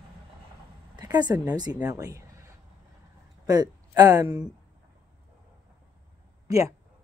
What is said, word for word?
That guy's a nosy Nelly. But, um, yeah.